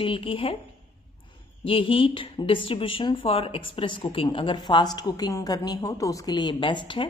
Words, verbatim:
Steel की है। ये heat distribution for express cooking, अगर फास्ट कुकिंग करनी हो तो उसके लिए बेस्ट है।